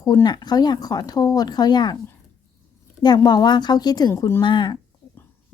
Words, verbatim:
คุณอะเขาอยากขอโทษเขาอยากอยากบอกว่าเขาคิดถึงคุณมาก